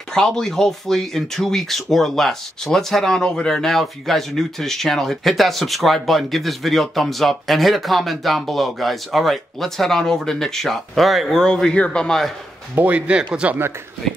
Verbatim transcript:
probably hopefully in two weeks or less. So let's head on over there now. If you guys are new to this channel, hit, hit that subscribe button, give this video a thumbs up, and hit a comment down below, guys. All right, let's head on over to Nick's shop. All right, we're over here by my boy Nick. What's up, Nick? Hey.